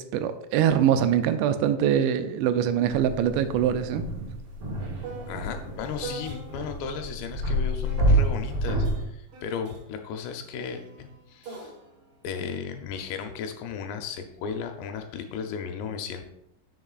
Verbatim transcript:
pero es hermosa, me encanta bastante lo que se maneja en la paleta de colores, ¿eh? Ajá, mano, sí, mano, todas las escenas que veo son re bonitas, pero la cosa es que eh, me dijeron que es como una secuela a unas películas de mil novecientos